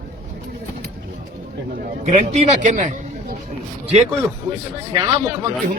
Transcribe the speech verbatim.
guarantee ਨਾ ਕਹਿੰਦਾ ਜੇ ਕੋਈ ਸਿਆਣਾ ਮੁੱਖ ਮੰਤਰੀ